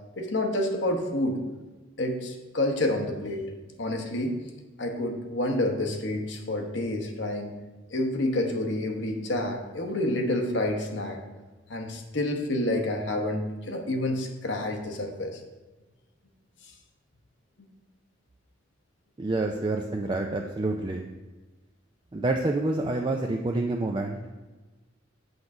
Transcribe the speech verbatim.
It's not just about food, it's culture on the plate. Honestly, I could wander the streets for days trying every kachori, every chaat, every little fried snack and still feel like I haven't, you know, even scratched the surface. Yes, you are saying right, absolutely. That's why because I was recalling a moment